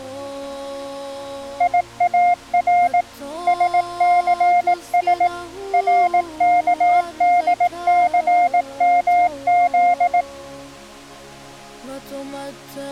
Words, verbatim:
(no speech)